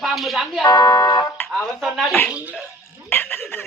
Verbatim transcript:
பாம்பு தாங்க அவன் சொன்னாடி